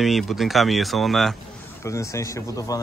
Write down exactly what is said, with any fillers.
Tymi budynkami są one w pewnym sensie budowane